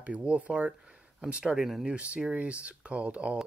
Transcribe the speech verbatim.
Happy Wolf Art. I'm starting a new series called All